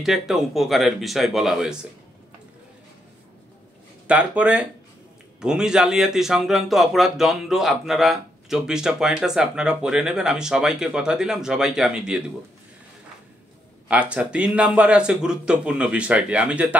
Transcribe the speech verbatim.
এটা একটা উপকারের বিষয় বলা হয়েছে। তারপরে ভূমি জালিয়াতি সংক্রান্ত অপরাধ দণ্ড আপনারা চব্বিশটা পয়েন্ট আছে, আপনারা পড়ে নেবেন। আমি সবাইকে কথা দিলাম, সবাইকে আমি দিয়ে দিব। আচ্ছা, তিন নম্বরে আছে গুরুত্বপূর্ণ বিষয়টি, আমি যে